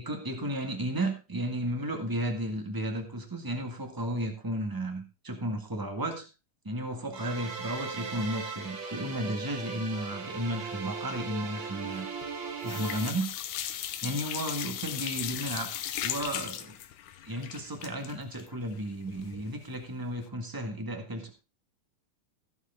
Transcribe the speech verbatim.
يكو يكون يعني إناء يعني مملوء بهذه ال بهذا الكسكس يعني وفوقه يكون تكون الخضروات يعني وفوق هذه الخضروات يكون هناك يا إما دجاج يا إما يا إما لحم بقر يا إما لحم لحم غنم يعني ويؤكل بالملعقة و يعني تستطيع أيضا أن تأكل ب- بيدك لكنه يكون سهل إذا أكلت